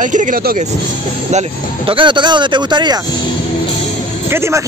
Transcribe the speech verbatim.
Él quiere que lo toques. Dale. Tocalo, tocalo donde te gustaría. ¿Qué te imaginas?